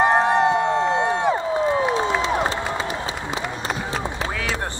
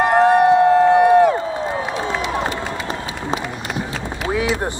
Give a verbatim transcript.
We, the